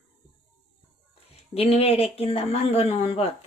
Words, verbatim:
గిన్నె వేడెక్కిందమ్మా, ఇంకో నూనె పోతా.